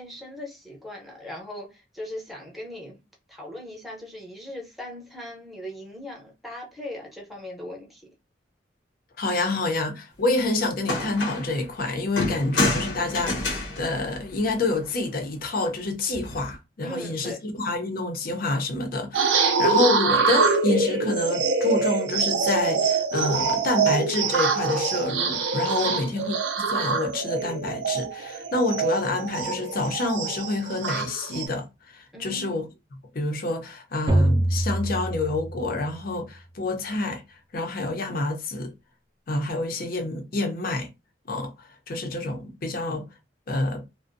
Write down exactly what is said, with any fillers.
健身的习惯呢，然后就是想跟你讨论一下，就是一日三餐你的营养搭配啊这方面的问题。好呀，好呀，我也很想跟你探讨这一块，因为感觉就是大家的应该都有自己的一套就是计划，然后饮食计划、运动计划什么的。然后我的饮食可能注重就是在呃蛋白质这一块的摄入，然后我每天会计算我吃的蛋白质。那我主要的安排就是早上我是会喝奶昔的，就是我比如说啊、呃香蕉、牛油果，然后菠菜，然后还有亚麻籽。啊、还有一些燕燕麦，嗯、就是这种比较呃